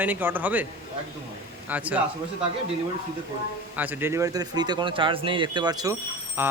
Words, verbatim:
অনলাইনে কি অর্ডার হবে? একদম হবে। আচ্ছা, আশেপাশে থাকে ডেলিভারি ফ্রিতে করে। আচ্ছা, ডেলিভারিতে ফ্রিতে কোনো চার্জ নেই, দেখতে পাচ্ছ।